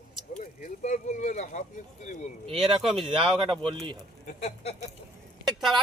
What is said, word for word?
Helper বলবে না, half মিস্ত্রি বলবে, এরকম যাও একটা বললেই হবে।